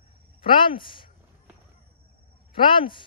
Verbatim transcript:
Franz! Franz!